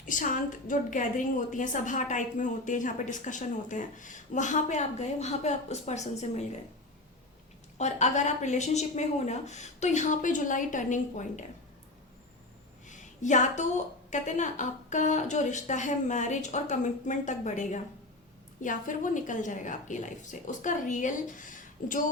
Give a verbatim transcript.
शांत जो गैदरिंग होती है, सभा टाइप में होती है जहाँ पे डिस्कशन होते हैं, वहाँ पे आप गए, वहाँ पे आप उस पर्सन से मिल गए। और अगर आप रिलेशनशिप में हो ना, तो यहाँ पे जुलाई टर्निंग पॉइंट है। या तो कहते हैं ना, आपका जो रिश्ता है मैरिज और कमिटमेंट तक बढ़ेगा, या फिर वो निकल जाएगा आपकी लाइफ से। उसका रियल जो